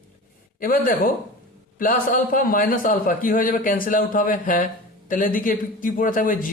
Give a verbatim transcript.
এবার দেখো plus alpha minus alpha কি হয়ে যাবে, ক্যান্সেল আউট হবে। হ্যাঁ, তাহলে এদিকে কি পড়ে থাকবে,